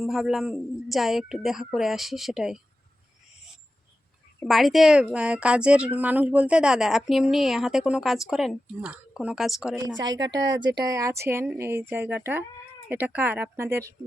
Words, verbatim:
ভাবলাম যাই একটু দেখা করে আসি, সেটাই। বাড়িতে কাজের মানুষ বলতে দাদা আপনি এমনি হাতে কোনো কাজ করেন? না, কোনো কাজ করেন না। এই জায়গাটা যেটা আছেন, এই জায়গাটা এটা কার? আপনাদের